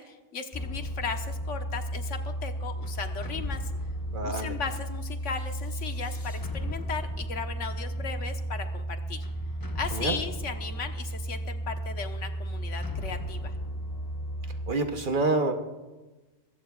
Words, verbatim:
y escribir frases cortas en zapoteco usando rimas. Usen bases musicales sencillas para experimentar y graben audios breves para compartir. Así se animan y se sienten parte de una comunidad creativa. Oye, pues suena